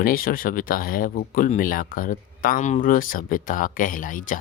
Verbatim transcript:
भुवनेश्वर सभ्यता है वो कुल मिलाकर ताम्र सभ्यता कहलाई जाती है।